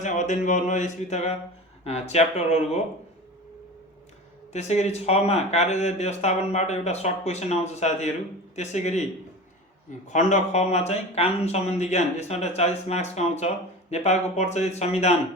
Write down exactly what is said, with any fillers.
अध्ययन गर्न यस विधाका च्याप्टरहरुको। त्यसैगरी छ मा कार्य व्यवस्थापनबाट एउटा सर्ट क्वेशन आउँछ साथीहरु। त्यसैगरी खण्ड ख मा चाहिँ कानुन सम्बन्धी ज्ञान, यसबाट चालीस मार्क्सको आउँछ। नेपालको प्रचलित संविधान